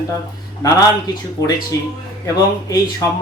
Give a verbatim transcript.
নানান কিছু করেছি এবং এই